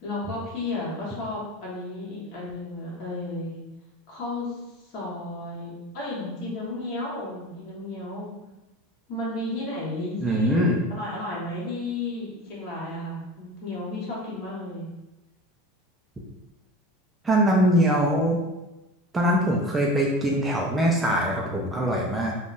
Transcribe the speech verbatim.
แล้วก็พี่อ่ะก็ชอบอันนี้อีกอันหนึ่งอ่ะเออข้าวซอยเอ้ยขนมจีนน้ำเงี้ยวขนมจีนน้ำเงี้ยวมันมีที่ไหนอืที่มอร่อยอร่อยไหมที่เชียงรายอะค่ะเงี้ยวพี่ชอบกินมากเลยถ้าน้ำเงี้ยวตอนนั้นผมเคยไปกินแถวแม่สายครับผมอร่อยมาก